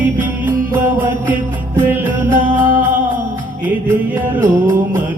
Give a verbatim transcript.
ಬಿಂಬವ ಕೆತ್ತಲು ನಾ ಎದೆಯ ರೋಮ